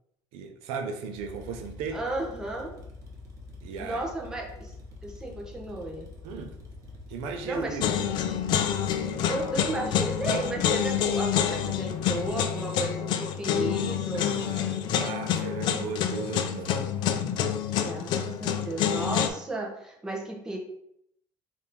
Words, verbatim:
E, sabe assim, de como fosse um T? Aham. Uhum. A... Nossa, mas... Sim, continue. Hum, imagina. Não, mas... Eu, eu imaginei, mas você levou a conversa de boa, alguma coisa infinito. Ah, é boa. Nossa, mas que